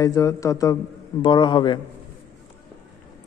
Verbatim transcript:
তত বড় হবে।